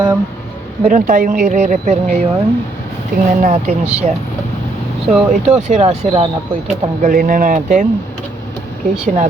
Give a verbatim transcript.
Um, meron tayong i-repair ngayon. Tingnan natin siya. So, ito sira-sira na po ito. Tanggalin na natin. Okay, sinabi